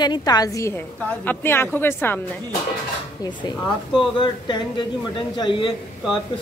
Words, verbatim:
यानी ताजी है, ताजी, अपनी आंखों के सामने। ये सही। आपको अगर टेन के जी मटन चाहिए तो आपको